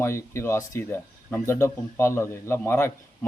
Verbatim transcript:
ಎಕರೆ ಆಸ್ತಿ ಇದೆ, ನಮ್ಮ ದೊಡ್ಡಪ್ಪನ ಪಾಲು ಅದು ಎಲ್ಲ ಮಾರಾಕ್